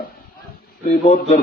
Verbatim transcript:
तो ये बहुत